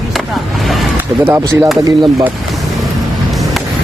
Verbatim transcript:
Pagkatapos ilatag yung lambat,